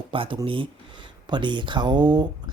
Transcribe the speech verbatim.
ปลาตรงนี้พอดีเขา